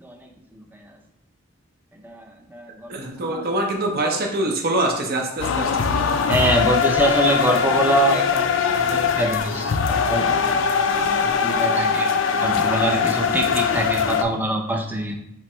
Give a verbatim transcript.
অনেক কিছু লুকায় আছে। এটা এটা তো তোমার কিন্তু ভয়েসটা একটু স্লো আসছে, আস্তে আস্তে আসছে। হ্যাঁ বলতেছি আসলে গল্পগুলো গল্পগুলোর কিছু টেকনিক থাকে, কথা বলার অভ্যাস তৈরি।